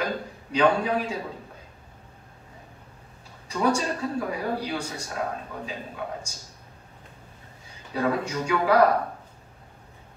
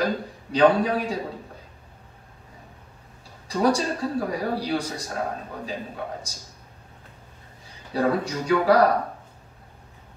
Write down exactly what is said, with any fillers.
명령이 되어버린 거예요. 두 번째는 큰 거예요. 이웃을 사랑하는 것, 내 몸과 같이. 여러분, 유교가